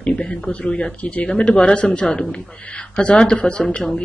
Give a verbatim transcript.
अपनी बहन को जरूर याद कीजिएगा। मैं दोबारा समझा दूंगी, हजार दफा समझाऊंगी।